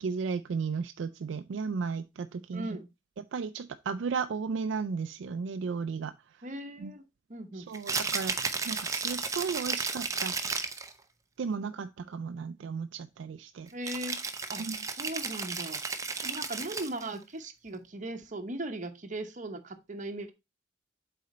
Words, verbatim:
きづらい国の一つで、ミャンマー行った時に、うん。やっぱりちょっと油多めなんですよね、料理が。へうん。え。うんうん。そう、だから、なんかすっごい美味しかった。でもなかったかもなんて思っちゃったりして。へえ。あ、うん。そうなんだ。でもなんかミャンマー景色が綺麗そう、緑が綺麗そうな勝手なイメージ